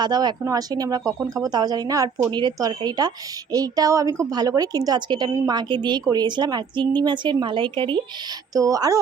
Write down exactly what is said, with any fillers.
দাদাও এখনও আসেনি, আমরা কখন খাবো তাও জানি না। আর পনিরের তরকারিটা এইটাও আমি খুব ভালো করি, কিন্তু আজকে এটা আমি মাকে দিয়েই করিয়েছিলাম। আর চিংড়ি মাছের মালাইকারি, তো আরও